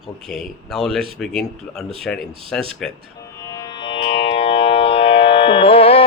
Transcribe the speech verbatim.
Okay, now let's begin to understand in Sanskrit.